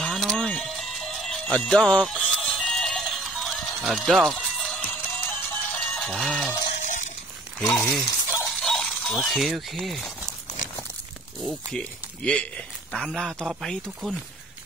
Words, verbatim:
ปลาน้อยa dog a dog ว้าวเฮ้โอเคโอเคโอเคเย่ตามล่าต่อไปทุกคน